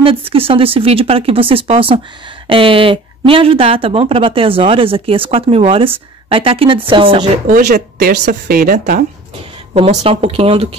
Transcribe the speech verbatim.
na descrição desse vídeo para que vocês possam é, me ajudar, tá bom? Para bater as horas aqui, as quatro mil horas. Vai estar aqui na descrição. Então, hoje, hoje é terça-feira, tá? Vou mostrar um pouquinho do que